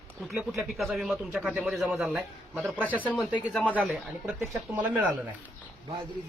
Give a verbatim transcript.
कुठल्या कुठल्या पिकाचा विमा तुमच्या खात्यामध्ये जमा झाला नाही, मात्र प्रशासन म्हणतंय की जमा झालाय आणि प्रत्यक्षात तुम्हाला मिळालं नाही. बाजरी